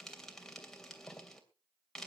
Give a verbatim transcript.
(no speech)